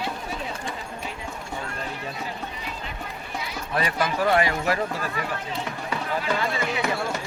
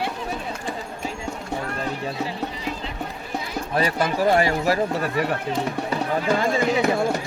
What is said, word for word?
હવે એક કામ કરો, આ ઉભા રહો, બધા ભેગા થઈ જાય.